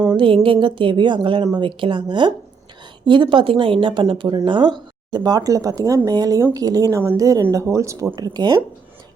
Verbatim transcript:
வந்து எங்கெங்கே தேவையோ அங்கெல்லாம் நம்ம வைக்கலாங்க. இது பார்த்திங்கன்னா என்ன பண்ண போகிறேன்னா, இந்த பாட்டிலில் பார்த்திங்கன்னா மேலேயும் கீழேயும் நான் வந்து ரெண்டு ஹோல்ஸ் போட்டிருக்கேன்.